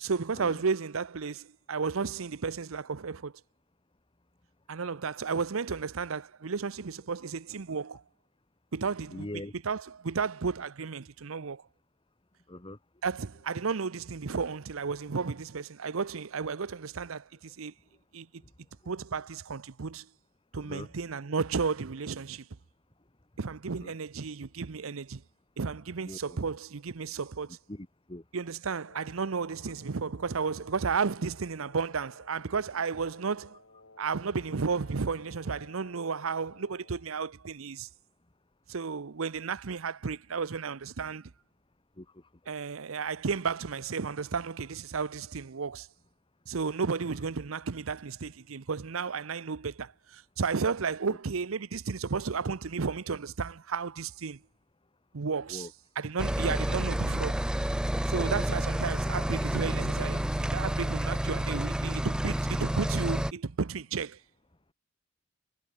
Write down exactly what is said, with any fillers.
So because I was raised in that place, I was not seeing the person's lack of effort and all of that. So I was meant to understand that relationship is supposed is a teamwork. Without it, yeah. without without both agreement, it will not work. Mm-hmm. That I did not know this thing before until I was involved with this person. I got to I, I got to understand that it is a it, it, it both parties contribute to maintain mm-hmm. and nurture the relationship. If I'm giving energy, you give me energy. If I'm giving support, you give me support. You understand? I did not know these things before because I was because I have this thing in abundance, and because I was not, I have not been involved before in relationship. I did not know how. Nobody told me how the thing is. So when they knocked me heartbreak, that was when I understand. Uh, I came back to myself, understand. Okay, this is how this thing works. So nobody was going to knock me that mistake again because now I know better. So I felt like okay, maybe this thing is supposed to happen to me for me to understand how this thing works. Whoa. I did not. I did not know before. So that's why sometimes heartbreak is very necessary. Heartbreak will knock you. It will put you. It will put you in check.